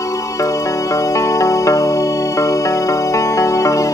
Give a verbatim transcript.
(no speech)